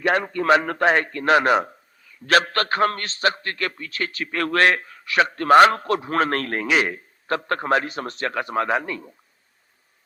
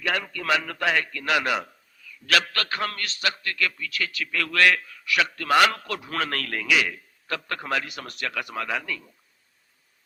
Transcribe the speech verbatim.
ज्ञान की मान्यता है कि ना ना, जब तक हम इस शक्ति के पीछे छिपे हुए शक्तिमान को ढूंढ नहीं लेंगे तब तक हमारी समस्या का समाधान नहीं होगा।